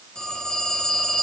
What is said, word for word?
(no speech)